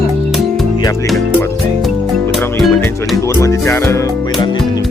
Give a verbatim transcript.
ही आपली का मित्रांनो ही बंड्यांची दोन मध्ये चार बैल आणली